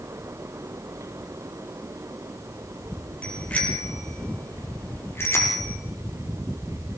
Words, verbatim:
(no speech)